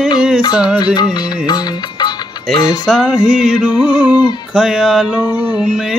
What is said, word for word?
सारे ऐसा ही रूप ख्यालों में